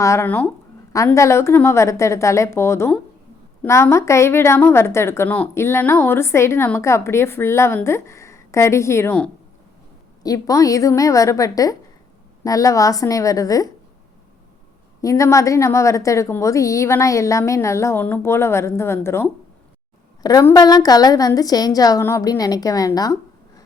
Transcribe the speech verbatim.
மாறணும். அந்த அளவுக்கு நம்ம வறுத்தெடுத்தாலே போதும். நாம் கைவிடாமல் வறுத்தெடுக்கணும், இல்லைன்னா ஒரு சைடு நமக்கு அப்படியே ஃபுல்லாக வந்து கருகிரும். இப்போ இதுவுமே வறுபட்டு நல்ல வாசனை வருது. இந்த மாதிரி நம்ம வறுத்தெடுக்கும் போது ஈவனாக எல்லாமே நல்லா ஒன்று போல் வறுந்து வந்துடும். ரொம்பலாம் கலர் வந்து சேஞ்ச் ஆகணும் அப்படின்னு நினைக்க வேண்டாம்.